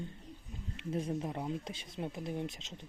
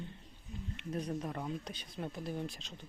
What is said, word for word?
дезодоранти. Зараз ми подивимося, що тут